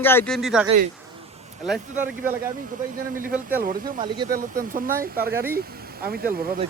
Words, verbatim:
আই twenty থাকে life তো তার কি লাগে আমি কোথায় যেন মিলি ফেলে তেল ভরেছি মালিকের তেল টেনশন নাই তার গাড়ি আমি তেল ভরা